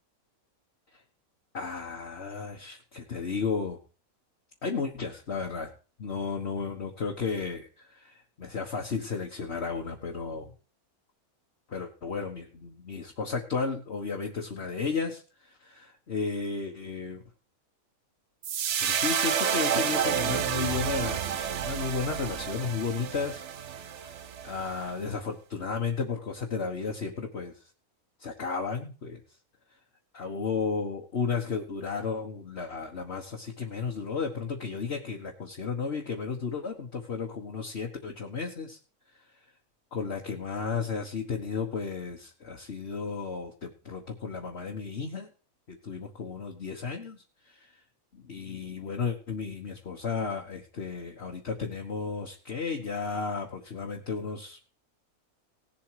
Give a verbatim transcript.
Ah, ¿qué te digo? Hay muchas, la verdad. No, no, no creo que me sea fácil seleccionar a una, pero, pero bueno, mi, mi esposa actual obviamente es una de ellas. Eh, pero sí, siento que he tenido como unas muy buenas, unas muy buenas relaciones, muy bonitas. Ah, desafortunadamente por cosas de la vida siempre pues se acaban, pues. Ah, hubo unas que duraron, la, la más así que menos duró, de pronto que yo diga que la considero novia y que menos duró, de pronto fueron como unos siete, ocho meses. Con la que más he así tenido, pues, ha sido de pronto con la mamá de mi hija, que tuvimos como unos diez años. Y bueno, mi, mi esposa, este, ahorita tenemos que ya aproximadamente unos